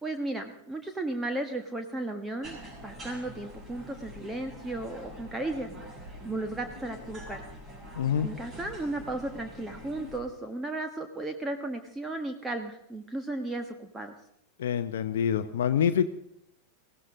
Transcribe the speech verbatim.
Pues mira, muchos animales refuerzan la unión pasando tiempo juntos en silencio o con caricias, como los gatos al acurrucarse. Ujú. En casa, una pausa tranquila juntos o un abrazo puede crear conexión y calma, incluso en días ocupados. Entendido. Magnífico.